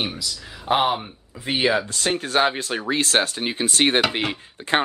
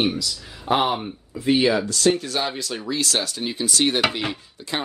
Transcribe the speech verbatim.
Um, the uh, the sink is obviously recessed, and you can see that the the counter